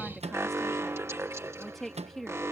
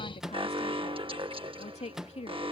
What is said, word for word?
on to Costa. We'll take Peter.